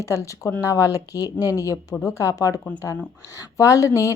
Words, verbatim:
తలుచుకున్న వాళ్ళకి నేను ఎప్పుడూ కాపాడుకుంటాను. వాళ్ళని